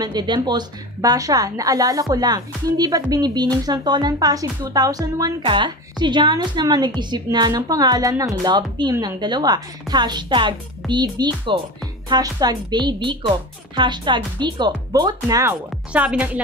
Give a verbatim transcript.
And then post, Basha, naalala ko lang, hindi ba't binibining Santolan Pasig two thousand one ka? Si Janus naman nag-isip na ng pangalan ng love team ng dalawa. Hashtag BBico. Hashtag Babyco. Hashtag Bico. Vote now. Sabi ng ilang